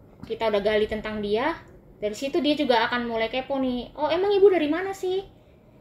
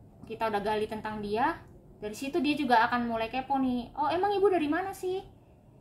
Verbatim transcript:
kita udah gali tentang dia, dari situ dia juga akan mulai kepo nih. Oh, emang ibu dari mana sih?